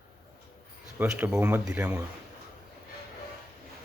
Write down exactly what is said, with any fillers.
स्पष्ट बहुमत दिल्यामुळं